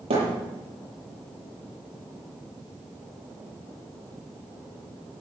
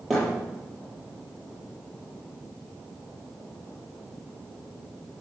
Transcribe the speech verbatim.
(no speech)